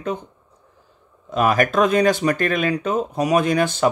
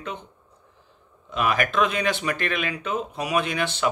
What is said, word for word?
into uh, heterogeneous material into homogeneous substance.